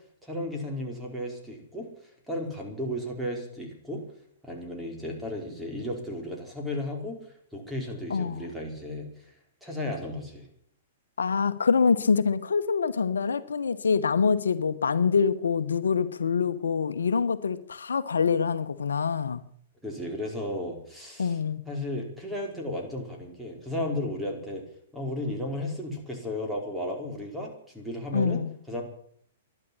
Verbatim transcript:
촬영 기사님을 섭외할 수도 있고 다른 감독을 섭외할 수도 있고 아니면 이제 다른 이제 인력들을 우리가 다 섭외를 하고 로케이션도 이제 어. 우리가 이제 찾아야 하는 거지. 아, 그러면 진짜 그냥 컨셉만 전달할 뿐이지 나머지 뭐 만들고 누구를 부르고 이런 것들을 다 관리를 하는 거구나. 그지. 그래서 음. 사실 클라이언트가 완전 갑인 게 그 사람들은 우리한테 아, 우린 이런 걸 했으면 좋겠어요 라고 말하고 우리가 준비를 하면은 음. 그 사람